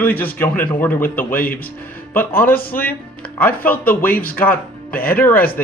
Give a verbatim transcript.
really just going in order with the waves. But honestly, I felt the waves got better as they